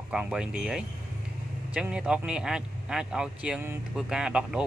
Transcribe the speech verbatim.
còn bên đi ấy chẳng nét ốc này ai ai ao chiêng vừa ca đọt đô